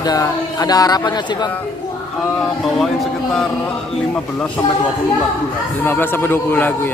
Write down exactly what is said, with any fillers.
Ada ada harapan nggak sih Bang? Uh, bawain sekitar lima belas sampai dua puluh lagu lah. lima belas sampai dua puluh lagu ya.